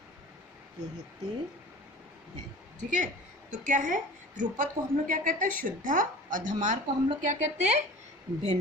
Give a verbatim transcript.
कहते हैं। ठीक है, तो क्या है, ध्रुपद को हम लोग क्या कहते हैं, शुद्ध, और धमार को हम लोग क्या कहते हैं, भिन्न।